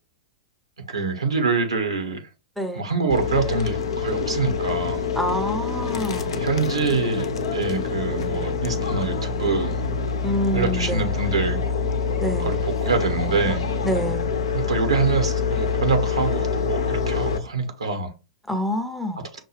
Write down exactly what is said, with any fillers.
그 현지 요리를 뭐 네. 한국어로 번역된 게 거의 없으니까 아. 현지의 그 뭐 인스타나 유튜브 음 알려주시는 네. 분들 네. 바로 보고 해야 되는데 네. 또 요리하면서 뭐 번역하고 또 뭐 이렇게 하고 하니까 아.